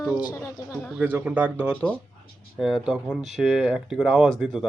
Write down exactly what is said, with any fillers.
তো কুকুকে যখন ডাক দেওয়া হতো তখন সে একটি করে আওয়াজ দিত।